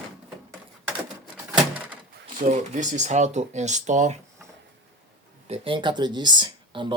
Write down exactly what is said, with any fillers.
So this is how to install the ink cartridges and